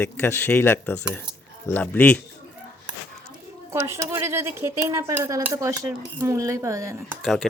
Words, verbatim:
দেখা সেই লাগতেছে লাভলি। কষ্ট করে যদি খেতেই না পারো তাহলে তো কষ্টের মূল্যই পাওয়া যায় না। কালকে